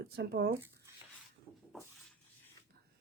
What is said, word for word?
Sample.